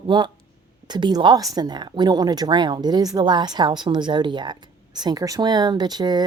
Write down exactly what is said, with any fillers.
want to be lost in that. We don't want to drown. It is the last house on the zodiac. Sink or swim, bitches.